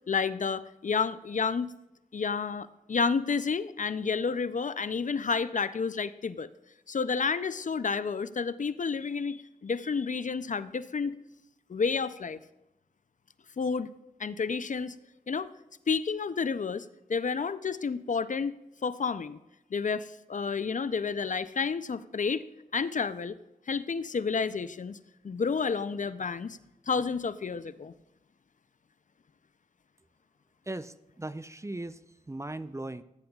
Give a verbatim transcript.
like the Yang Yang Yang Yangtze and Yellow River, and even high plateaus like Tibet. So the land is so diverse that the people living in different regions have different way of life, food, and traditions. You know, speaking of the rivers, they were not just important for farming. They were, uh, you know, they were the lifelines of trade and travel, helping civilizations grow along their banks thousands of years ago. Yes, the history is mind blowing.